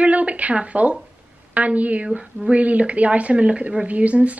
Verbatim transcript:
you're a little bit careful and you really look at the item and look at the reviews and stuff,